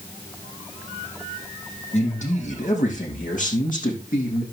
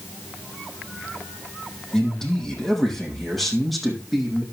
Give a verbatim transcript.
Indeed, everything here seems to be